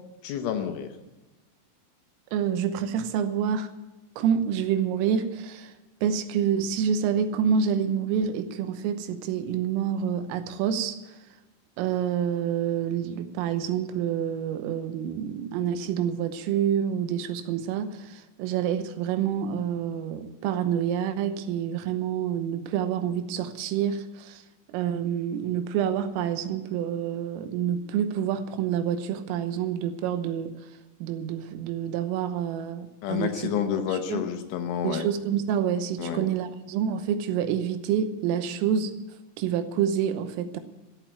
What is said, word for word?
tu vas mourir? Euh, je préfère savoir quand je vais mourir parce que si je savais comment j'allais mourir et que en fait c'était une mort euh, atroce, euh, le- par exemple euh, euh, un accident de voiture ou des choses comme ça, j'allais être vraiment euh, paranoïaque et vraiment euh, ne plus avoir envie de sortir, euh, ne plus avoir par exemple, euh, ne plus pouvoir prendre la voiture par exemple de peur de, de, de- de- d'avoir euh, Un un accident accident de de voiture, voiture. justement, Des ouais. choses comme ça, ouais. Si tu Ouais. connais la raison, en fait, tu vas éviter la chose qui va causer, en fait, ta mort.